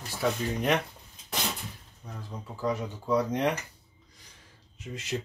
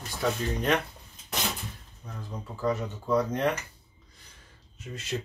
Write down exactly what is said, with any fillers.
i stabilnie. Zaraz wam pokażę dokładnie. Oczywiście